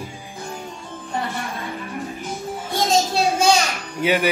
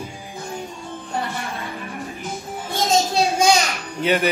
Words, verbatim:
ये देखिए मैं ये